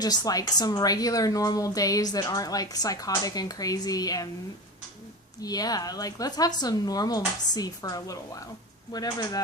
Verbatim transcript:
just like some regular normal days that aren't like psychotic and crazy, and yeah, like let's have some normalcy for a little while. Whatever that